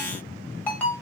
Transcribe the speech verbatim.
(no speech)